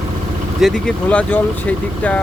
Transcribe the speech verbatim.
যেদিকে ঘোলা জল সেই দিকটা